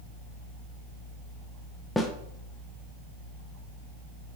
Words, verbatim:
(no speech)